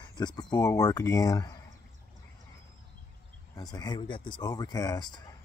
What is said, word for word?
just before work again. I was like, hey, we got this overcast.